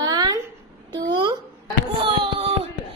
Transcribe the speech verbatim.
One, two, oh.